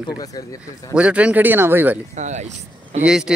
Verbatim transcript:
Focus कर दिया। वो जो ट्रेन खड़ी है ना वही वाली। हाँ गाइस ये